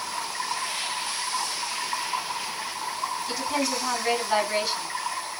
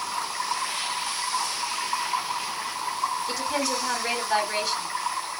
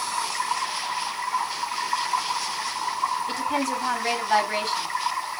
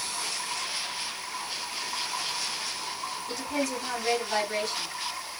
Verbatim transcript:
It depends upon rate of vibration.